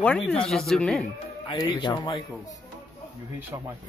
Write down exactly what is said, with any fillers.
Why don't you just zoom in? I hate Shawn Michaels. You hate Shawn Michaels.